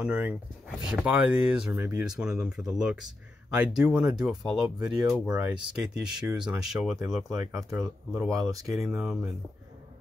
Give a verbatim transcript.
wondering if you should buy these, or maybe you just wanted them for the looks. I do want to do a follow-up video where I skate these shoes and I show what they look like after a little while of skating them, and